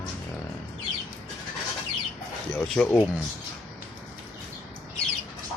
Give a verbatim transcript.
เขียวชะอุ่ม